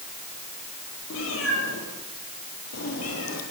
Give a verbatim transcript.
(no speech)